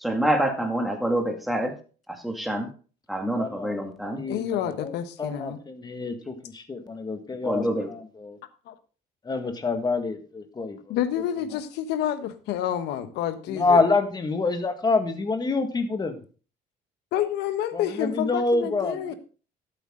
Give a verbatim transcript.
So in my apartment, when I go a little bit excited, I saw Shan. I've known her for a very long time. Yeah, you are the best, you know. In here talking shit when I go get you a little bit. Ever try violate? Did you really just kick him out? Oh my God, Jesus. Nah, I loved him. What is that car? Is he one of your people then? Don't you remember bro, him from no, back in the day?